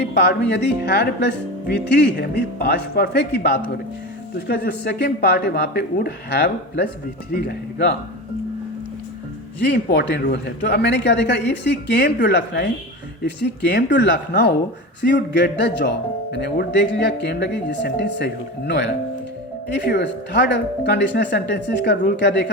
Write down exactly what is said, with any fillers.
Part में यदि had plus we three है, मीन पास्ट परफेक्ट की बात हो रही, तो उसका जो सेकेंड पार्ट है वहाँ पे would have plus we three रहेगा। ये इंपॉर्टेंट रूल है। तो अब मैंने क्या देखा, if C came to Lucknow, if C came to Lucknow C would get the job. मैंने वुड देख लिया, केम लगी, ये सेंटेंस सही हो गया, no error. If you third conditional sentences का रूल क्या देखा,